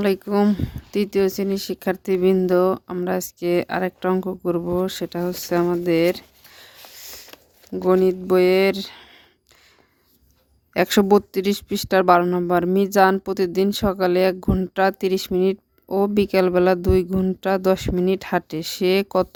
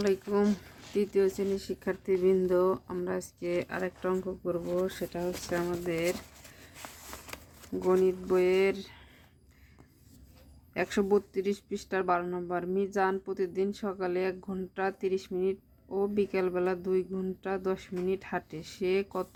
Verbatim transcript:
আসসালামাইকুম তৃতীয় শ্রেণীর শিক্ষার্থীবৃন্দ, আমরা আজকে আরেকটা অঙ্ক করব। সেটা হচ্ছে আমাদের গণিত বইয়ের একশো বত্রিশ পৃষ্ঠার বারো নম্বর। মিজান প্রতিদিন সকালে এক ঘন্টা তিরিশ মিনিট ও বিকেলবেলা দুই ঘন্টা দশ মিনিট হাঁটে, সে কত